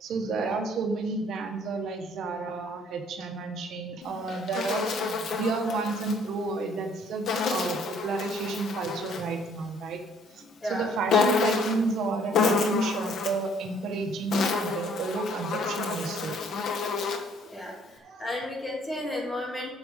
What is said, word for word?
So there are so many brands are like Zara, H and M, and Shein. Uh, they're all tier ones and pro. That's the uh, popularization culture right now, right? So the Yeah. fashion trends are relatively shorter, encouraging uh, over consumption also. Yeah, and we can say an environment